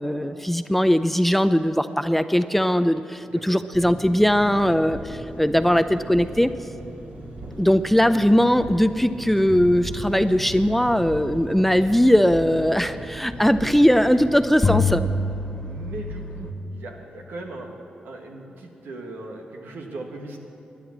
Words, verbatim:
Heu, physiquement et exigeant de devoir parler à quelqu'un, de de toujours présenter bien, heu heu, d'avoir la tête connectée. Donc là, vraiment, depuis que je travaille de chez moi, heu, m ma vie, heu, a pris un tout autre sens. Mais du coup, il y a il y a quand même un un une petite, heu, quelque chose d'un peu mystique